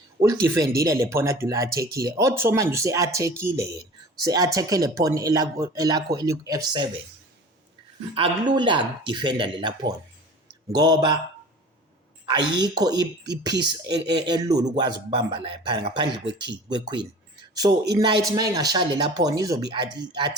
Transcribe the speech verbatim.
ulidefendile le phone ade ula-attack-ile othi so manje use-attack-ile yena use-attack-e le phone elakho eliku F seven akulula ukudefenda lela phone ngoba ayikho ipiece elula ukwazi ukubamba la ngaphandle kwe-queen so i-knight mayingashaya lela phone izobe